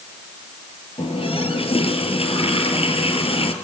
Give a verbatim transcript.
(no speech)